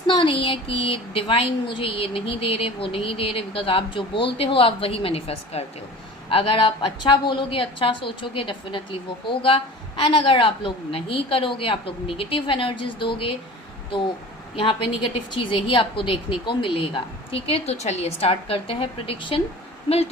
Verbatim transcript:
इतना नहीं है कि डिवाइन मुझे ये नहीं दे रहे, वो नहीं दे रहे, बिकॉज आप जो बोलते हो आप वही मैनिफेस्ट करते हो। अगर आप अच्छा बोलोगे, अच्छा सोचोगे, डेफिनेटली वो होगा। एंड अगर आप लोग नहीं करोगे, आप लोग निगेटिव एनर्जीज दोगे, तो यहाँ पे निगेटिव चीज़ें ही आपको देखने को मिलेगा। ठीक है, तो चलिए स्टार्ट करते हैं प्रेडिक्शन। मिलते